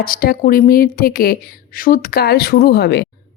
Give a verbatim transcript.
পাঁচটা কুড়ি মিনিট থেকে শীতকাল শুরু হবে।